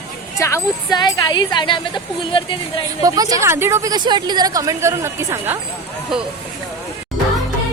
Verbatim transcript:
जाम उत्साह आहे गाईज आणि आम्ही आता पूलवरती इंद्रायणी. पप्पाची गांधी टोपी कशी वाटली जरा कमेंट करून नक्की सांगा. हो